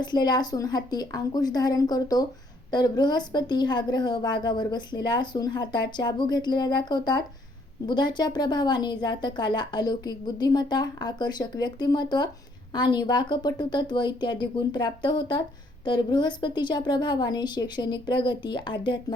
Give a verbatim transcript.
बसलेला असून हाती अंकुश धारण करतो, तर बृहस्पती हा ग्रह वाघावर बसलेला असून हातात चाबूक घेतलेला दाखवतात. बुधाच्या प्रभावाने जातकाला अलौकिक बुद्धिमत्ता, आकर्षक व्यक्तिमत्व आणि वाकपटू तत्व इत्यादी गुण प्राप्त होतात. तर बृहस्पतीच्या प्रभावाने शैक्षणिक प्रगती, आध्यात्मिक